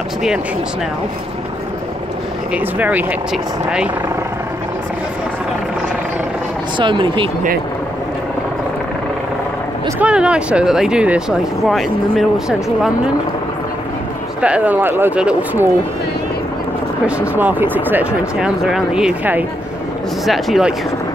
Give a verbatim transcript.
Up to the entrance now. It is very hectic today. So many people here. It's kind of nice though that they do this like right in the middle of central London. It's better than like loads of little small Christmas markets, et cetera in towns around the U K. This is actually like